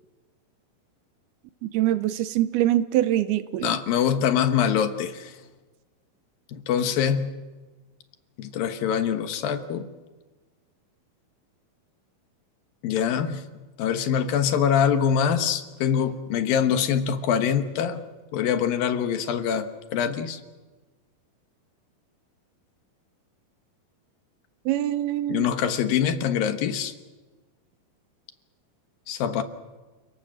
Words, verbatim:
Yo me puse simplemente ridícula. No, me gusta más malote. Entonces, el traje de baño lo saco. Ya, a ver si me alcanza para algo más. Tengo, me quedan doscientos cuarenta. Podría poner algo que salga gratis. Eh... Y unos calcetines están gratis. Zapatos.